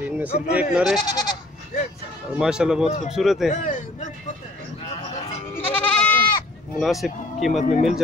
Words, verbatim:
इनमें से एक नर है और माशाल्लाह बहुत खूबसूरत है, मुनासिब कीमत में मिल